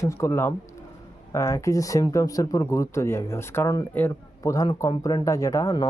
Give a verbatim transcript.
করলাম কিছু সিমটমসের উপর গুরুত্ব দিয়া ভিউয়ার্স, কারণ এর প্রধান কমপ্লেনটা যেটা